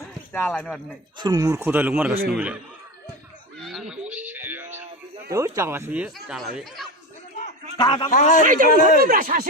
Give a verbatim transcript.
जालानो नै सोर मुरख दाइलग मारगासिनो बेलाय औ जालासोयो जाला बे